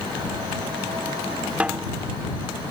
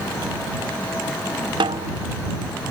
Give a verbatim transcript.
(no speech)